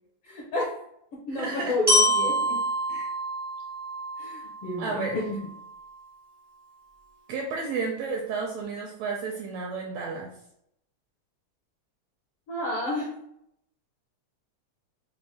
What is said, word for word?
No puedo ver bien. Bien, A ver, bien. ¿qué presidente de Estados Unidos fue asesinado en Dallas? Ah,